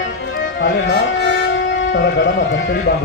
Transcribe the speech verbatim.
અને ના તારા ગળામાં ઘંટડી બાંધો.